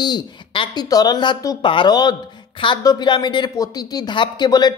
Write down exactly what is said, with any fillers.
একটি তরল ধাতু পারদ। খাদ্য পিরামিডের প্রতিটি ধাপকে বলে